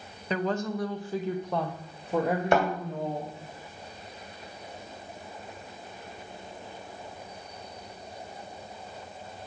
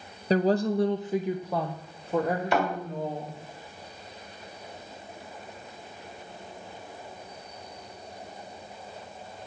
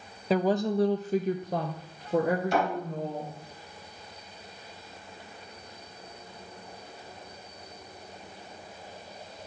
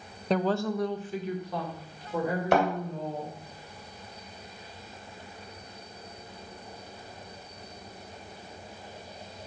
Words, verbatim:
There was a little figure plump for every little knoll.